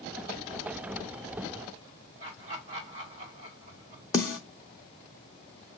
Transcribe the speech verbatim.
(no speech)